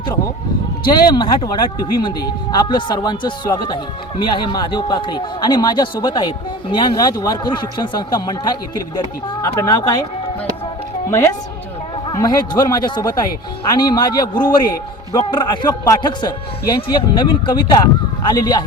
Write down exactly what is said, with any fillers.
मित्रांनो, जय मराठवाडा टीव्ही मध्ये आपलं सर्वांचं स्वागत आहे। मी आहे महादेव पाखरे आणि माझ्या सोबत आहेत ज्ञानराज वारकरी शिक्षण संस्था मंठा येथील विद्यार्थी। आपलं नाव काय? महेश महेश झोल माझ्या सोबत आहे आणि माझे गुरुवर्य डॉक्टर अशोक पाठक सर यांची एक नवीन कविता आलेली आहे।